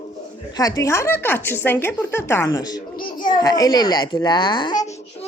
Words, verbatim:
Hadi hara kaçırsan gel burada danış. Ha, el elədilər.